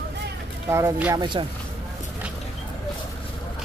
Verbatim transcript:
Tao ra nhà bây giờ